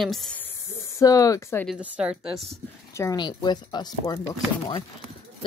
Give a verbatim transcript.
I'm so excited to start this journey with Usborne Books anymore.